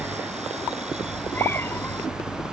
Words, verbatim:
(no speech)